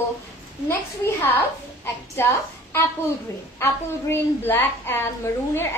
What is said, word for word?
So next we have একটা apple green, apple green, black and maroon.